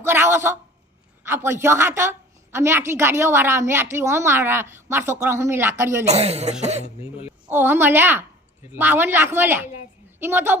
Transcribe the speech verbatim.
કરાવો છો આ પૈસા ખાતર અમે આટલી ગાડીઓ વાળા અમે આટલી ઓમ વાળા મારા છોકરા હું લાકડીઓ લે ઓહ મળ્યા બાવન લાખ મળ્યા એમાં તો